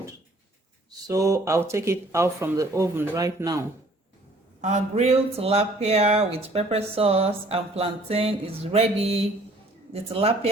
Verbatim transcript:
So I'll take it out from the oven right now. Our grilled tilapia with pepper sauce and plantain is ready. The tilapia